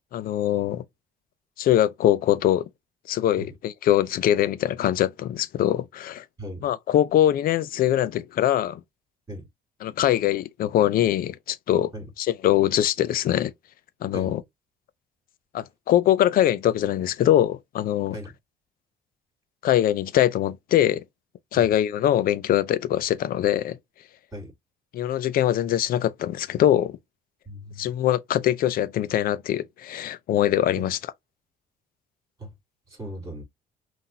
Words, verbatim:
あの、中学高校とすごい勉強漬けでみたいな感じだったんですけど、はい。まあ高校にねん生ぐらいの時から、はい。あの海外の方にちょっとはい。進路を移してですね、あはい。の、あ、高校から海外に行ったわけじゃないんですけど、あの、はい。海外に行きたいと思って、はい。海外用の勉強だったりとかしてたので、はい。日本の受験は全然しなかったんですけど、自分も家庭教師やってみたいなっていう思いではありました。あ、そうだったの。